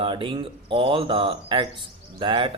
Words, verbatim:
regarding all the acts that